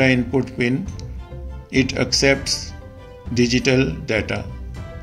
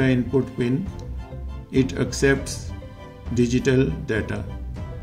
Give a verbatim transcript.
input pin. It accepts digital data.